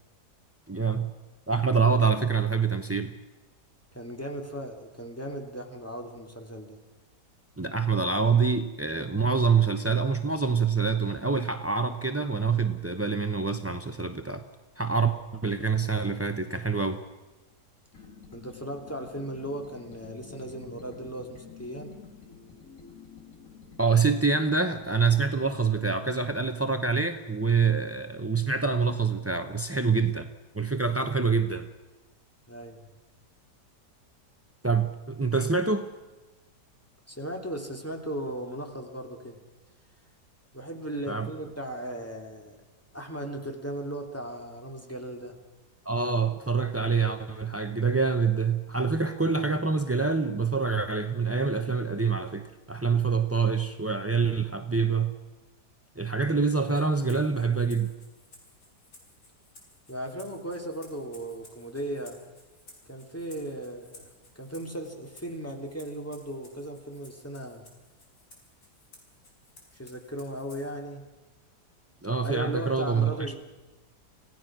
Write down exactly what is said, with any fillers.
جامد. احمد العوض على فكره انا بحب تمثيله. كان جامد ف... كان جامد احمد العوضي في المسلسل ده. ده احمد العوضي آه، معظم مسلسلات او مش معظم مسلسلاته من اول حق عرب كده وانا واخد بالي منه وبسمع المسلسلات بتاعته. حق عرب اللي كان السنه اللي فاتت كان حلو قوي. انت اتفرجت على الفيلم اللي هو كان لسه نازل من قريب ده اللي هو اسمه ست ايام؟ اه ست ايام ده انا سمعت الملخص بتاعه، كذا واحد قال لي اتفرج عليه و... وسمعت انا الملخص بتاعه، بس حلو جدا والفكره بتاعته حلوه جدا. ايوه. طب انت سمعته؟ سمعته بس سمعته ملخص برضه كده. بحب طب الفيلم بتاع آه، احمد نوتردام اللي هو بتاع رامز جلال ده. اه اتفرجت عليه يا عم الحاج، ده جامد ده على فكره. كل حاجات رامز جلال بتفرج عليه من ايام الافلام القديمه، على فكره احلام الفتى الطائش وعيال الحبيبه، الحاجات اللي بيظهر فيها رامز جلال بحبها جدا. يعني افلامه كويسه برضه وكوميديه. كان في كان في مسلسل فيلم قبل كده ليه برضه كذا فيلم بس انا مش متذكرهم قوي يعني. اه في ايوه اللي عندك هو بتاع رغده مراته. مناقشه.